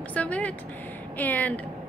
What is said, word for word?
of it, and